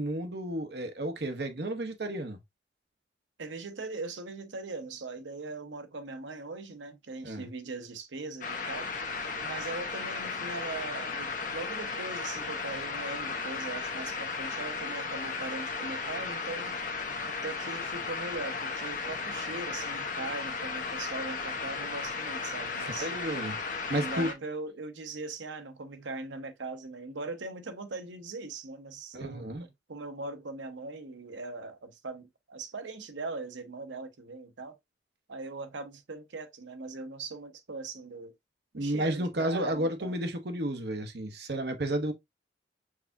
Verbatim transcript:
O mundo é, é o quê? Vegano ou vegetariano? É vegetariano, eu sou vegetariano só, e daí eu moro com a minha mãe hoje, né, que a gente É. divide as despesas e tal, mas ela também, no fim, ela, logo depois, assim, que eu parei, um ano depois, eu acho, mais pra frente, ela também acabou parando de comer carne, então até que ficou melhor, porque o próprio cheiro, assim, de carne, quando o pessoal vem pra cá, eu não gosto muito, sabe? Sério? Mas Não dá nem tu. pra eu, eu dizer assim, ah, não come carne na minha casa, né? Embora eu tenha muita vontade de dizer isso, né? Mas eu, Aham. como eu moro com a minha mãe e a, a fam- as parentes dela, as irmãs dela que vêm e tal, aí eu acabo ficando quieto, né? Mas eu não sou muito fã, assim, do, do Mas cheiro no de caso, carne agora e tu me tal. deixou curioso, velho. Assim, sinceramente, apesar de eu